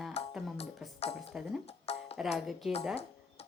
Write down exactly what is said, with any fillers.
ತಮ್ಮ ಮುಂದೆ ಪ್ರಸ್ತುತಪಡಿಸ್ತಾ ಇದ್ದೇನೆ. ರಾಗ ಕೇದಾರ್,